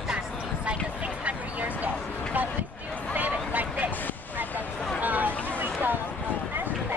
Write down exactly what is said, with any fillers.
like six hundred years ago, but we still save it like this. And uh, with the